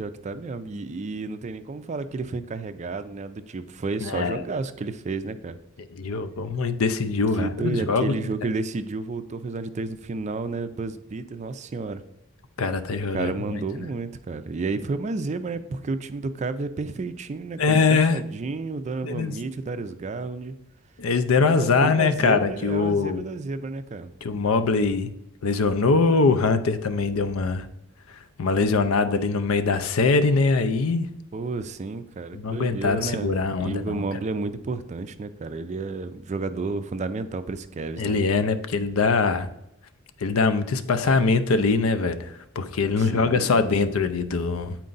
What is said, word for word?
Pior que tá mesmo. E, e não tem nem como falar que ele foi carregado, né? Do tipo, foi só É, jogaço que ele fez, né, cara? ele jogou muito, decidiu Que vários doido, aquele jogos. jogo que ele decidiu, voltou, fez uma de três no final, né? Buzz beater, nossa senhora. O cara tá O cara jogando mandou muito, né? muito, cara. E aí foi uma zebra, né? Porque o time do Cavs é perfeitinho, né, cara? É, Encaixadinho, o Donovan eles, Mitchell, o Darius Garland. eles deram E foi azar, uma né, cara? zebra, Que é uma zebra o, da zebra, né, cara? que o Mobley lesionou, o Hunter também deu uma, uma lesionada ali no meio da série, né? Aí Pô, sim, cara, que não aguentaram doideira, né? segurar a E onda, o não, cara. Mobley é muito importante, né, cara? Ele é jogador fundamental para esse Cavs, né? Ele é, né? Porque ele dá, ele dá muito espaçamento ali, né, velho? Porque ele não joga Sim. só dentro ali do,